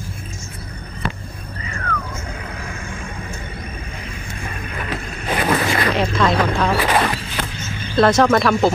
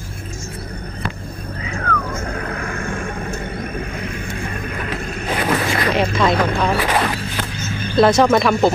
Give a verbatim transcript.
มาแอบถ่ายของเขาเราชอบมาทำผม